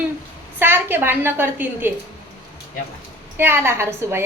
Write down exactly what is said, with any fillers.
सारखे भांडणं करतील ते. हे आला हरसूबाई.